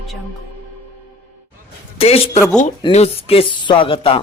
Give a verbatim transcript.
ತೇಜ್ ಪ್ರಭು ನ್ಯೂಸ್ಗೆ ಸ್ವಾಗತ.